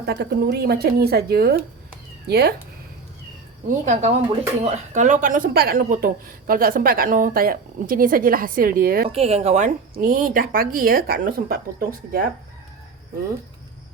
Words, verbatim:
Letakkan kenduri macam ni saja. Ya. Ni kawan-kawan boleh tengok lah. Kalau Kak Nur sempat, Kak Nur potong. Kalau tak sempat, Kak Nur tayang. Macam ni sajalah hasil dia. Okey kawan-kawan. Ni dah pagi ya. Kak Nur sempat potong sekejap. Ni.